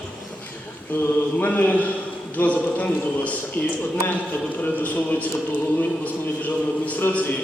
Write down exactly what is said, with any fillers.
У мене два запитання до вас. І одне переадресовується до голови обласної державної адміністрації.